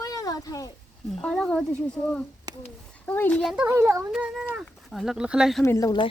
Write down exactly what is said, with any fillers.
老太，哦，那好就是说，我连都黑了，我那那那。啊，那那看来他们漏来。